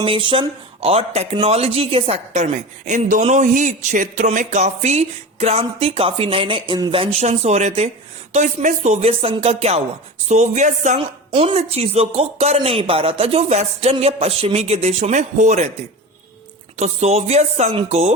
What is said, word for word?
Information और technology के sector में, इन दोनों ही क्षेत्रों में काफी क्रांति, काफी नए नए इन्वेंशंस हो रहे थे। तो इसमें सोवियत संघ का क्या हुआ? सोवियत संघ उन चीजों को कर नहीं पा रहा था जो वेस्टर्न या पश्चिमी के देशों में हो रहे थे। तो सोवियत संघ को